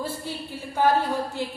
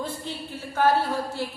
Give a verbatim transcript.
उसकी किलकारी होती है